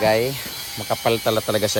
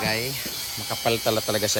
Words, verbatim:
Guys, makapal tala talaga siya.